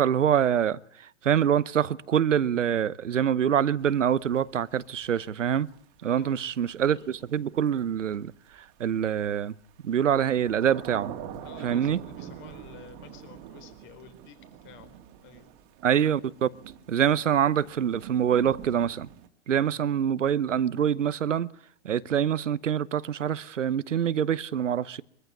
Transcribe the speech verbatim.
اللي هو فاهم، اللي هو انت تاخد كل ال زي ما بيقولوا عليه البرن اوت اللي هو بتاع كارت الشاشة، فاهم؟ اللي هو انت مش مش قادر تستفيد بكل ال ال بيقولوا عليها ايه الأداء بتاعه، اه فاهمني؟ اللي بيسموها الماكسيمم كاباسيتي او البيك بتاعه. ايوه. ايوه بالظبط، زي مثلا عندك في ال- في الموبايلات كده مثلا، تلاقي مثلا موبايل اندرويد مثلا، اه، تلاقي مثلا الكاميرا بتاعته مش عارف اه، ميتين ميجا بكسل وما اعرفش إيه.